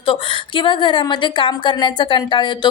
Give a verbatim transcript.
किंवा घरामध्ये काम करण्याचा कंटाळा येतो